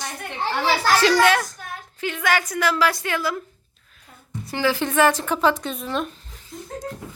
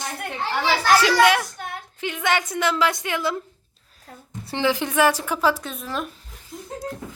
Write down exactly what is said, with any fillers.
Şimdi Filiz Elçin'den başlayalım. Tamam. Şimdi Filiz Elçin kapat gözünü.